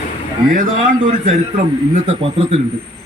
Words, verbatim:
ഏതാണ്ട് ഒരു ചരിത്രം ഇന്നത്തെ പത്രത്തിലുണ്ട്.